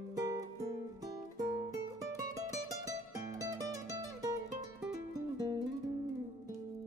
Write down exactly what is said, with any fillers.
(no speech)